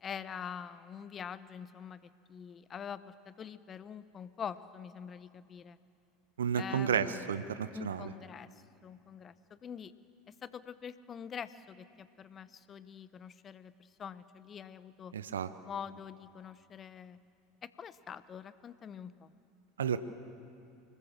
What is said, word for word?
Era un viaggio insomma che ti aveva portato lì per un concorso, mi sembra di capire. Un Ehm, congresso un internazionale. congresso, un congresso. Quindi è stato proprio il congresso che ti ha permesso di conoscere le persone, cioè lì hai avuto Esatto. modo di conoscere e com'è stato? Raccontami un po'. Allora